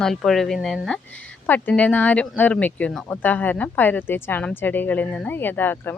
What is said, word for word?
നൂൽപ്പുഴുവിൽ നിന്ന് പട്ടിൻ്റെ നാരും നിർമ്മിക്കുന്നു. ഉദാഹരണം, പരുത്തി ചണം ചെടികളിൽ നിന്ന് യഥാക്രമം